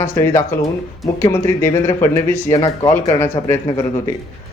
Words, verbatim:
स्थळी दाखल होऊन मुख्यमंत्री देवेंद्र फडणवीस यांना कॉल करण्याचा प्रयत्न करत होते.